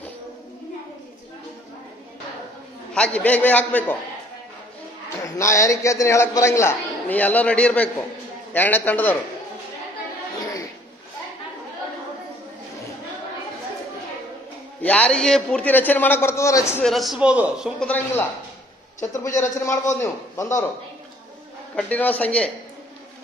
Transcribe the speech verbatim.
ಹಾಕಿ ಬೇಗ ಬೇಗ ಹಾಕಬೇಕು. ನಾ ಯಾರಿಗೆ ಕೇಳ್ತೀನಿ ಹೇಳಕ್ ಬರಂಗಿಲ್ಲ, ನೀ ಎಲ್ಲ ರೆಡಿ ಇರಬೇಕು ಎರಡನೇ ತಂಡದವರು. ಯಾರಿಗೆ ಪೂರ್ತಿ ರಚನೆ ಮಾಡಕ್ ಬರ್ತದ ರಚಿಸ್ ರಚಿಸ್ಬೋದು, ಸುಮ್ ಕುದ್ರಂಗಿಲ್ಲ. ಚತುರ್ಭುಜ ರಚನೆ ಮಾಡ್ಬೋದು ನೀವು ಬಂದವರು. ಕಂಟಿನ್ಯೂಸ್ ಹಂಗೆ